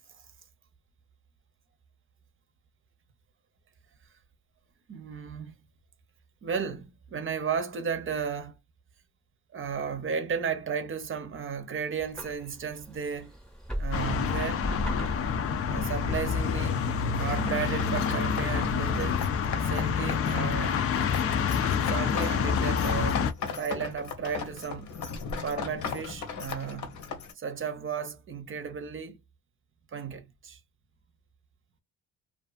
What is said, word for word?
Mm, well, when I was to that uh, uh, wait and I tried to some uh, gradients uh, instance they uh, were uh, surprisingly not bad at first compared to the same team uh, started with that uh, Thailand have tried to some format fish uh, such as was incredibly pungent.